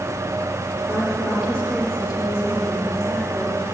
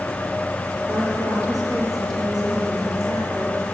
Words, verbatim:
Mark Marcus Prince attends